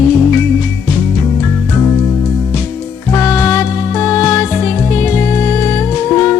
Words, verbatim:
ขาดเธอสิ่งที่เหลือ